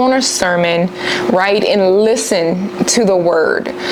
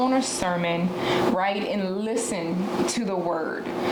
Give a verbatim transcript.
on a sermon, right, and listen to the word.